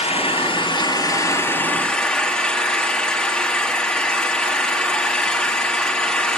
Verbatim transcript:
(no speech)